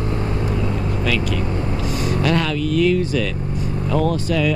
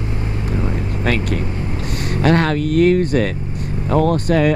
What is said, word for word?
Thank you. And how you use it. Also,